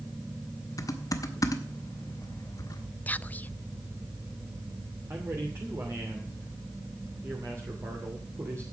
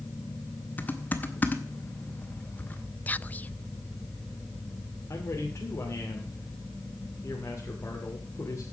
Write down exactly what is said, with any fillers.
W. I'm ready too, I am. Dear Master Bartle put his